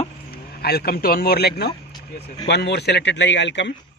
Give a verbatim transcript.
I'll come to one more leg now. Yes, yes. One more selected leg I'll come.